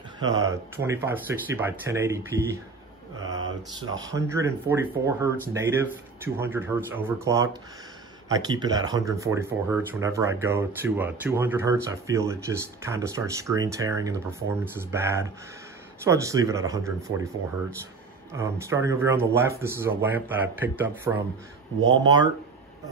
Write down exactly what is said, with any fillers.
uh, twenty-five sixty by ten eighty p. Uh, it's one hundred forty-four hertz native, two hundred hertz overclocked. I keep it at one hundred forty-four hertz. Whenever I go to uh, two hundred hertz, I feel it just kind of starts screen tearing and the performance is bad. So I just leave it at one hundred forty-four hertz. Um, starting over here on the left, this is a lamp that I picked up from Walmart.